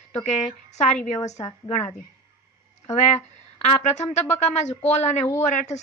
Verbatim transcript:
તો કે સારી વ્યવસ્થા ગણાતી। હવે આ પ્રથમ તબક્કામાં જ કોલ અને હુવર અર્થ